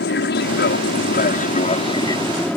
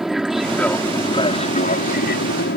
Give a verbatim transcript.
(no speech)